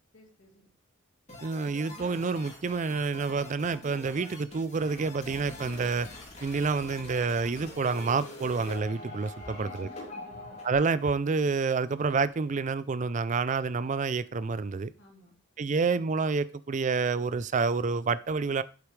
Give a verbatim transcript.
அ இது போக இன்னொரு முக்கியமா என்ன பார்த்தோன்னா, இப்ப இந்த வீட்டுக்கு தூக்குறதுக்கே பார்த்தீங்கன்னா, இப்ப இந்த மிந்திலாம் வந்து இந்த இது போடுவாங்க. மாப் போடுவாங்கல்ல வீட்டுக்குள்ள சுத்தப்படுத்துறதுக்கு. அதெல்லாம் இப்போ வந்து அதுக்கப்புறம் வேக்யூம் கிளீனர்ன்னு கொண்டு வந்தாங்க. ஆனா, அது நம்ம தான் இயக்குற மாரி இருந்தது. ஏஐ மூலம் இயக்கக்கூடிய ஒரு ச ஒரு வட்ட வடிவில